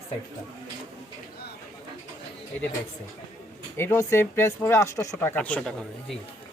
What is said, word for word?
সাইডটা এইটা back side, এটাও সেম প্রাইস পড়বে আটশো টাকা আটশো টাকা জি।